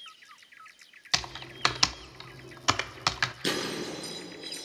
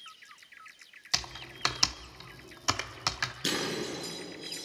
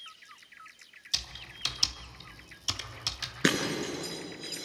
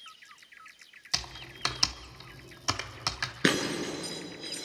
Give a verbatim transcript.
(no speech)